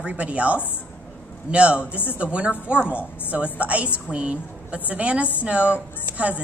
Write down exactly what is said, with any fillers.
everybody else? No, this is the winter formal, so it's the Ice Queen, but Savannah Snow's cousin